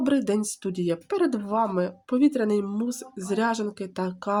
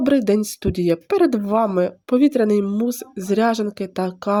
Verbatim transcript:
Добрий день, студія! Перед вами повітряний мус з ряженки та кави.